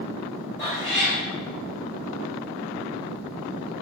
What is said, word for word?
(no speech)